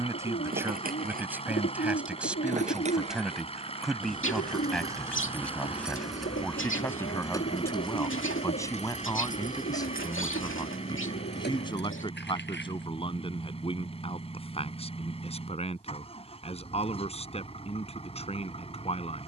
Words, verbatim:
unity of the church with its fantastic spiritual fraternity could be counteracted. It was not effective, for she trusted her husband too well, but she went on into the system with her heart. Huge electric placards over London had winked out the facts in Esperanto as Oliver stepped into the train at twilight.